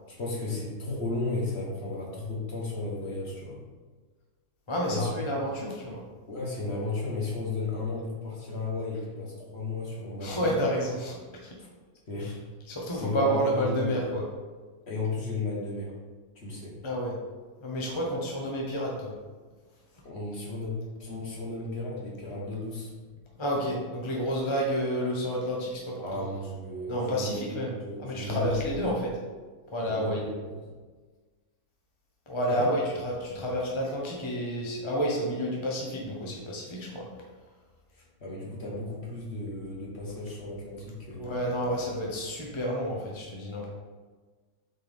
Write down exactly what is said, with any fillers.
Je pense que c'est trop long et que ça prendra trop de temps sur notre voyage, tu vois. Ouais, mais ça se fait une aventure, tu vois. Ouais, c'est une aventure, mais si on se donne un an pour partir à Hawaï et qu'on passe trois mois sur un bateau, Ouais, t'as raison. c'est Surtout, c'est faut pas avoir le mal de mer, quoi. Et en plus, j'ai le mal de mer, tu le sais. Ah ouais. Ah, mais je crois qu'on te surnommait pirate, toi. On surnomme, on surnomme pirates les pirates d'eau douce. Ah ok, donc les grosses vagues, euh, l'océan Atlantique, c'est pas pour Ah toi. non, je, Non, je, Pacifique même. Ah mais tu je, traverses les deux en fait. Pour aller à Hawaï. Pour aller à Hawaï, tu, tra- tu traverses l'Atlantique et c'est- Hawaï c'est au milieu du Pacifique, donc aussi le Pacifique je crois. Ah, mais du coup, t'as beaucoup plus de, de passages sur l'Atlantique que. Ouais, non, en vrai ça doit être super long en fait, je te dis non.